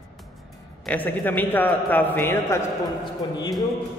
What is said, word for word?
Essa aqui também tá, tá à venda, tá disponível.